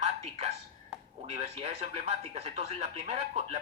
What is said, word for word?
emblemáticas, universidades emblemáticas. Entonces, la primera, la